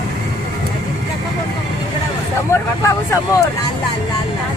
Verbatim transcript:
समोर बघ बाबू, समोर लाल लाल लाल लाल.